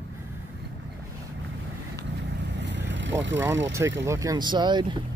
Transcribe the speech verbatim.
Walk around, we'll take a look inside.